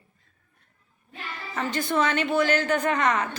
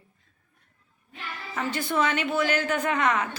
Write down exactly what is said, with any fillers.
आमची सुहानी बोलेल तसं. हा